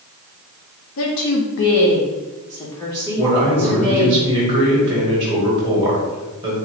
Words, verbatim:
They're too big, said Percy. What I learned Too gives big. me a great advantage over Polearm. The